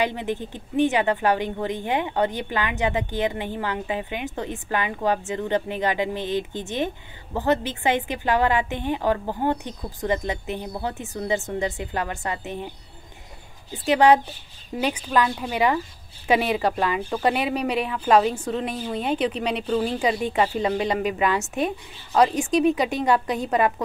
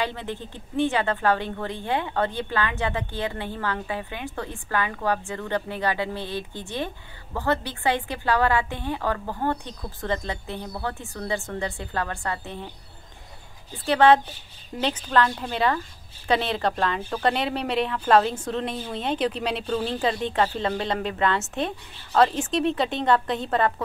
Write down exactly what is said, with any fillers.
Style में देखिए कितनी ज़्यादा फ्लावरिंग हो रही है और ये प्लांट ज़्यादा केयर नहीं मांगता है फ्रेंड्स, तो इस प्लांट को आप ज़रूर अपने गार्डन में ऐड कीजिए। बहुत बिग साइज़ के फ्लावर आते हैं और बहुत ही खूबसूरत लगते हैं, बहुत ही सुंदर सुंदर से फ्लावर्स आते हैं। इसके बाद नेक्स्ट प्लांट है मेरा कनेर का प्लांट। तो कनेर में मेरे यहाँ फ्लावरिंग शुरू नहीं हुई है क्योंकि मैंने प्रूनिंग कर दी, काफ़ी लंबे लंबे ब्रांच थे और इसकी भी कटिंग आप कहीं पर आपको